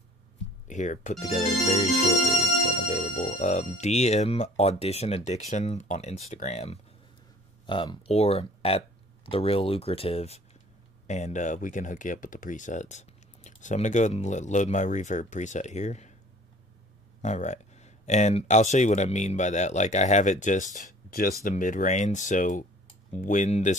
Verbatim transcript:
here put together very shortly and available. Um, D M Audition Addiction on Instagram, um, or at The Real Lucrative, and uh, we can hook you up with the presets. So I'm gonna go ahead and load my reverb preset here. All right, and I'll show you what I mean by that. Like I have it just just the mid range, so when this